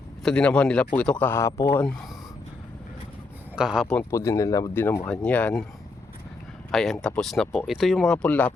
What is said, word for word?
Ito dinamuhan nila po ito kahapon. Kahapon po din nila dinamuhan yan. Ayan, tapos na po. Ito yung mga pula